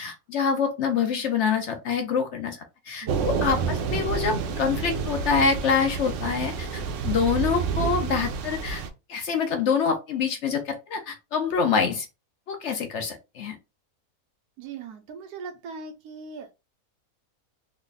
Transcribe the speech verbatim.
जहाँ वो अपना भविष्य बनाना चाहता है, ग्रो करना चाहता है। तो आपस में वो जब कॉन्फ्लिक्ट होता है, क्लैश होता है, दोनों को बेहतर कैसे मतलब दोनों अपने बीच में जो कहते हैं ना कंप्रोमाइज़, वो कैसे कर सकते हैं? जी हाँ, तो मुझे लगता है कि